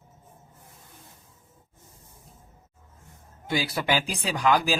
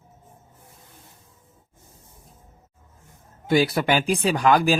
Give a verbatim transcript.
तो एक सौ पैंतीस से भाग देना